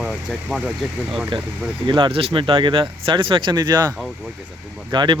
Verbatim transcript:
check ಮಾಡುವ adjustment okay ಇಲ್ಲ adjustment ಆಗಿದೆ ಸ್ಯಾಟಿಸ್ಫ್ಯಾಕ್ಷನ್ ಇದೆಯಾ ಹೌದು ಓಕೆ ಸರ್ ತುಂಬ ಗಾಡಿ